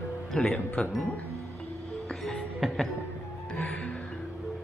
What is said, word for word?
脸盆。